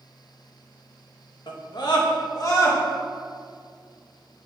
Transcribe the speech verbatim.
(no speech)